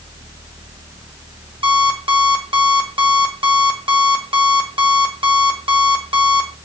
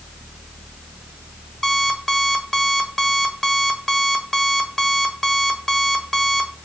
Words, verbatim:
(no speech)